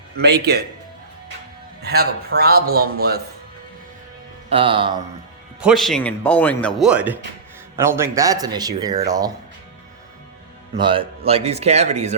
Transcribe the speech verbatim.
make it have a problem with um, pushing and bowing the wood. I don't think that's an issue here at all. But like these cavities are